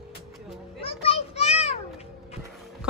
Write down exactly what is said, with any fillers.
Look, I fell.